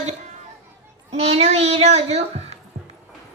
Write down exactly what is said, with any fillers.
నేను ఈరోజు